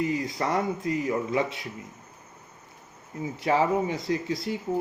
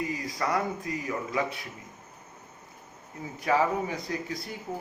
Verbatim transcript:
शांति और लक्ष्मी, इन चारों में से किसी को